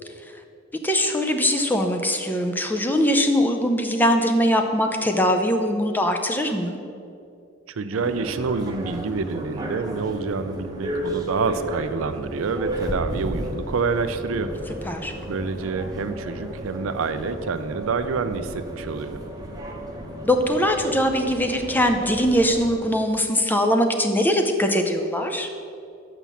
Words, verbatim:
Bir de şöyle bir şey sormak istiyorum. Çocuğun yaşına uygun bilgilendirme yapmak tedaviye uyumunu da artırır mı? Çocuğa yaşına uygun bilgi verildiğinde ne olacağını bilmek onu daha az kaygılandırıyor ve tedaviye uyumunu kolaylaştırıyor. Süper. Böylece hem çocuk hem de aile kendini daha güvenli hissetmiş oluyor. Doktorlar çocuğa bilgi verirken dilin yaşına uygun olmasını sağlamak için nelere dikkat ediyorlar?